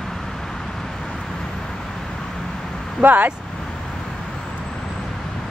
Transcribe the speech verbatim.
Вась.